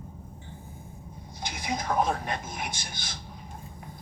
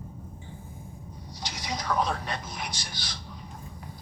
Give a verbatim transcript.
Do you think there are other Nebu Yitzes?